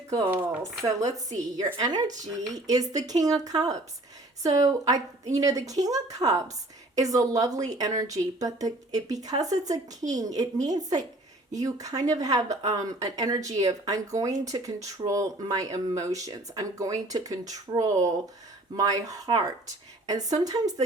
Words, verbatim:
So let's see, your energy is the King of Cups. So I, you know, the King of Cups is a lovely energy, but the it, because it's a king, it means that you kind of have um, an energy of, I'm going to control my emotions. I'm going to control my heart. And sometimes the